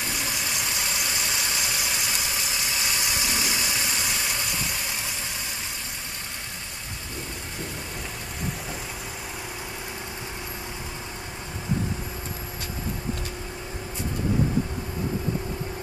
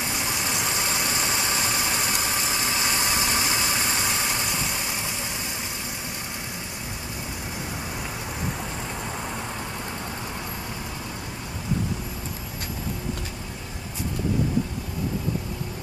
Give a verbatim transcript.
(no speech)